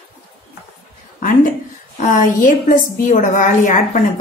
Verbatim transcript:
and uh, a plus b ஓட value add பண்ண